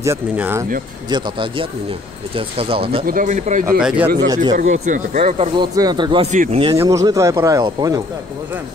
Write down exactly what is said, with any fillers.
Отойди от меня, а? Нет. Дед, отойди от меня. Я тебе сказал. Ну, никуда вы не пройдете. Отойди вы от зашли меня, в торговый центр. Правило торгового центра гласит. Мне не нужны твои правила, понял? Так, уважаемый.